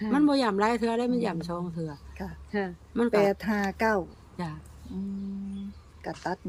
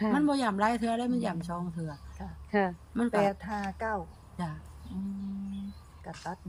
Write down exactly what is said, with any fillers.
มันบ่ย่ำหลายเทื่อได้มันย่ำสองเทื่อค่ะค่ะมันก็แปดห้าเก้าจ้ะอืมก็ตัด